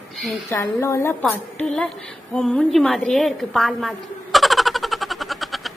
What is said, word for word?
செல்லம் பட்டுல உன் மூஞ்சி மாதிரியே இருக்கு, பால் மாதிரி.